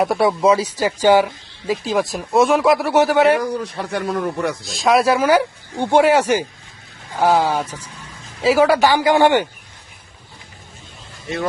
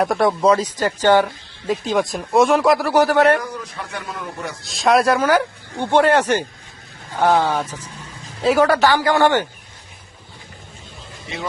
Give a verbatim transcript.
এতটা body structure দেখতেই পাচ্ছেন। ওজন কতটুকু হতে পারে? সাড়ে চার মনের উপরে আছে। সাড়ে চার মনের উপরে আছে। আচ্ছা আচ্ছা, এই গরুটার দাম কেমন হবে?